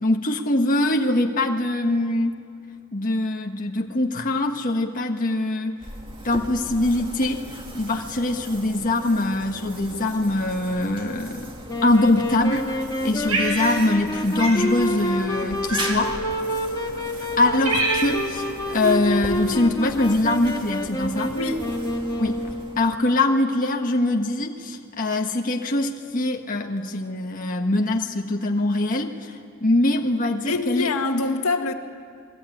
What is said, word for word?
Donc tout ce qu'on veut, il n'y aurait pas de, de, de, de contraintes, il n'y aurait pas de, d'impossibilité. On partirait sur des armes, sur des armes euh, indomptables et sur des armes les plus dangereuses euh, qui soient. Alors que, euh, donc si je ne me trompe pas, tu m'as dit l'arme nucléaire, c'est bien ça? Oui. Oui. Alors que l'arme nucléaire, je me dis, euh, c'est quelque chose qui est, euh, c'est une euh, menace totalement réelle, mais on va dire qu'elle est indomptable.